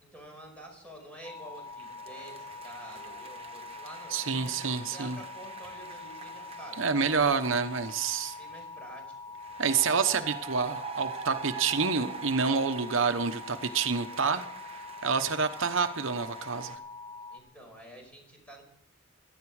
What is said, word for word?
Então é um andar só, não é igual aqui, dez casas, lá não. Sim, sim, sim. Pra porta onde ali seja. É melhor, né? Mas. Bem mais prático. É, e se ela se habituar ao tapetinho e não ao lugar onde o tapetinho tá, ela se adapta rápido à nova casa. Então, aí a gente tá